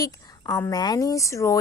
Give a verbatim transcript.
A man is rowing